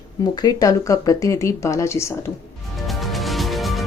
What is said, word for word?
મુખેડ તાલુકા પ્રતિનિધિ બાલાજી સાધુ।